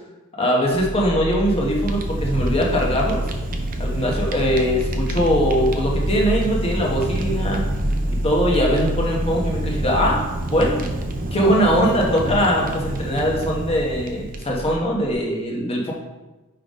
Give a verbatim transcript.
A veces cuando no llevo mis audífonos porque se me olvida cargarlos al gimnasio, eh, escucho pues, lo que tienen ahí, no tienen la bocina y todo, y a veces ponen funk y me quedo, ah, bueno, qué buena onda, toca pues entrenar el son de, o sea, el son, ¿no? De, del funk.